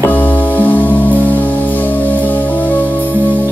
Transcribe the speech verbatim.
(no speech)